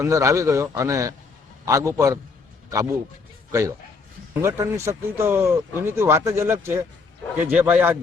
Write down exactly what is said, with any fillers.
અંદર આવી ગયો અને આગ ઉપર કાબુ કર્યો. સંગઠનની શક્તિ તો એની તો વાત જ અલગ છે કે જે ભાઈ આ